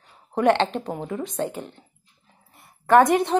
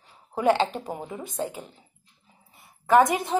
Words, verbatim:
হলো একটা pomodoro cycle. কাজের ধরন